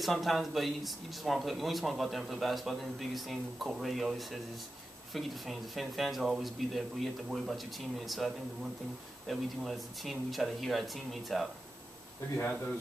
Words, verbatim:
sometimes, but you, you just want to play. You just want to go out there and play basketball. I think the biggest thing Coach Ray always says is forget the fans. The fans, fans will always be there, but you have to worry about your teammates. So I think the one thing that we do as a team, we try to hear our teammates out. Have you had those